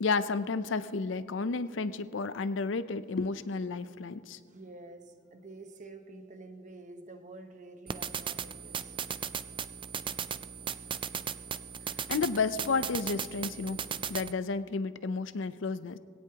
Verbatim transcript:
Yeah, sometimes I feel like online friendship are underrated emotional lifelines. Yes, they save people in ways the world rarely acknowledges. And the best part is distance, you know, that doesn't limit emotional closeness.